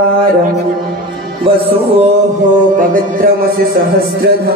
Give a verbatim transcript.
वसुओः पवित्रमसि सहस्रधा